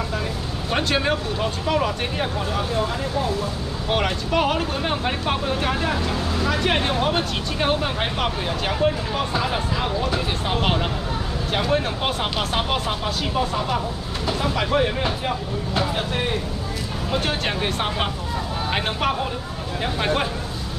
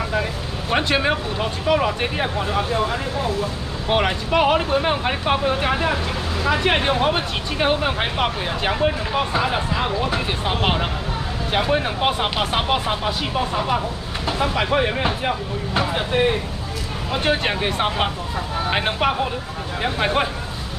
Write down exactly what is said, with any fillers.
完全没有骨头，一包偌济你来看到后壁安尼看有啊。好啦，一包好你袂买，用开你包过，这安这啊这两好要几几个好买，用开你包过啊。上买两包三十三五，我这是三包人来。上买两包三百，三包三百，四包三百块，三百块有没有交？就这，我就讲给三百，还两百块的，两百块。